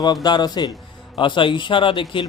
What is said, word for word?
जबाबदार असेल असा इशारा देखील